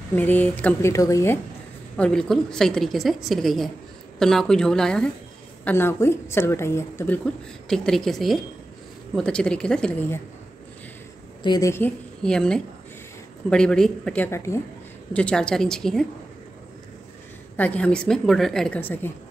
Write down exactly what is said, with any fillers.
मेरी कंप्लीट हो गई है और बिल्कुल सही तरीके से सिल गई है। तो ना कोई झोल आया है और ना कोई सलवट आई है, तो बिल्कुल ठीक तरीके से ये बहुत अच्छी तरीके से सिल गई है। तो ये देखिए, ये हमने बड़ी बड़ी पट्टियाँ काटी हैं जो चार चार इंच की हैं, ताकि हम इसमें बॉर्डर ऐड कर सकें।